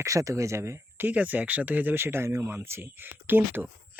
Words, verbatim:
একসাথে হয়ে যাবে, ঠিক আছে একসাথে হয়ে যাবে, সেটা আমিও মানছি। কিন্তু